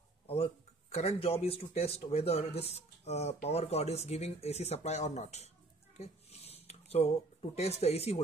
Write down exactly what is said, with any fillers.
Our current job is to test whether this uh, power cord is giving A C supply or not. Okay, so to test the A C